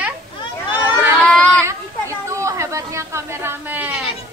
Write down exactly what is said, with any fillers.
Ya, itu hebatnya kameramen.